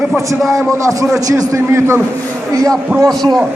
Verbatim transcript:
Ми починаємо наш урочистий мітинг, і я прошу